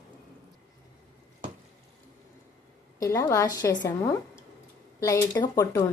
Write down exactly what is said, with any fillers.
ఇలా వాష్ చేసాము. లైట్గా పొట్టు